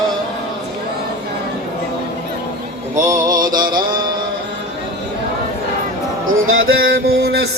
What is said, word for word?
مادرم اومده مونس